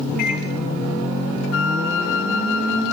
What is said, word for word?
(no speech)